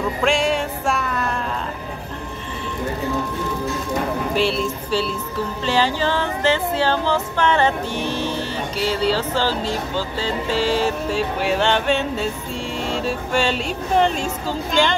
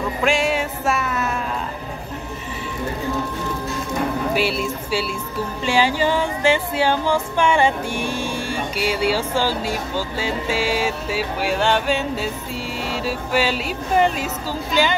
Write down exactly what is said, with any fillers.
¡Sorpresa! Feliz, feliz cumpleaños deseamos para ti, que Dios omnipotente te pueda bendecir. Feliz, feliz cumpleaños.